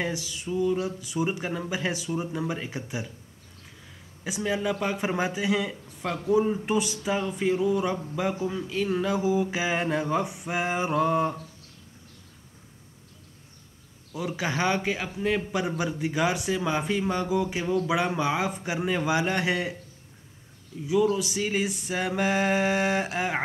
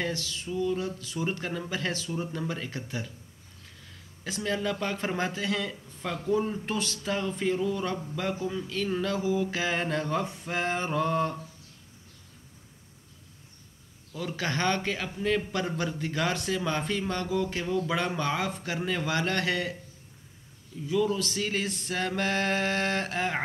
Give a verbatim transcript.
है सूरत सूरत का नंबर है सूरत नंबर इकहत्तर। इसमें अल्लाह पाक फरमाते हैं फ़कुल तुस्तग़फ़िरू रब्बकुम इन्नहु कान गफ़्फ़ारा, और कहा कि अपने परवरदिगार से माफ़ी मांगो कि वो बड़ा माफ़ करने वाला है। युरसिलिस समा